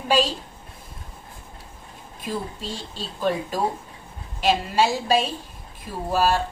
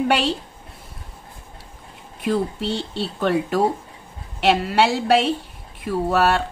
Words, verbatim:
by Q P equal to M L by Q R